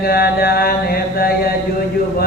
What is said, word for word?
Keadaan Herta Yajuj